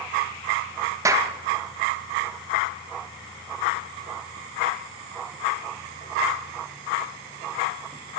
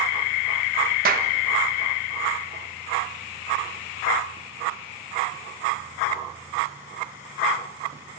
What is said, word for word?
(no speech)